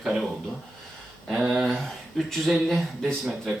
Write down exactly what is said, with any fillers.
kare oldu. Ee, üç yüz elli desimetre